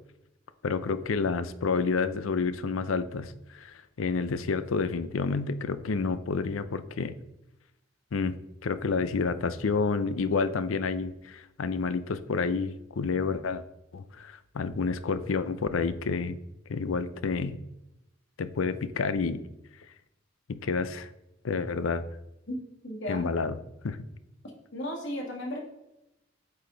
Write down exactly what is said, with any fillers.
pero creo que las probabilidades de sobrevivir son más altas. En el desierto definitivamente creo que no podría porque mm, creo que la deshidratación, igual también hay animalitos por ahí, culebra, o algún escorpión por ahí que, que igual te, te puede picar y, y quedas de verdad Ya. embalado. No, sí, yo también